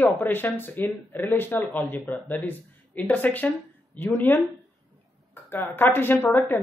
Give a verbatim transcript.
operations in relational algebra, that is intersection, union, Cartesian product and